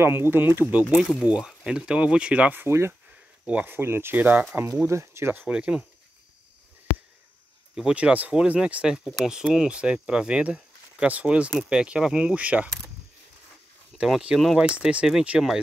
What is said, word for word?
A muda muito, muito boa. Então eu vou tirar a folha. Ou a folha, não, tirar a muda. Tirar as folhas aqui, não. Eu vou tirar as folhas, né? Que serve para o consumo, serve para venda. Porque as folhas no pé aqui, elas vão murchar. Então aqui não vai ter serventia mais.